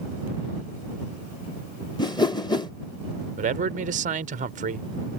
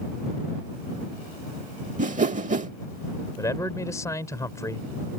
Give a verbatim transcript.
But Edward made a sign to Humphrey